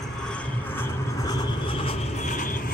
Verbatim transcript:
(no speech)